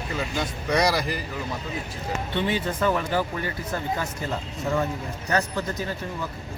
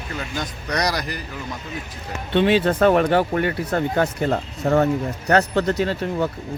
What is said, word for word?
लढण्यास तयार आहे एवढं मात्र निश्चित आहे. तुम्ही जसा वडगाव कोल्हेटीचा विकास केला सर्वांगीण, त्याच पद्धतीने तुम्ही